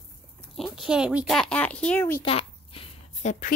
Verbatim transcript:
Okay, we got out here, we got the pre